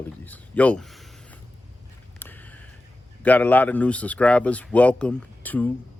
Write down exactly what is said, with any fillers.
Yo, got a lot of new subscribers. Welcome to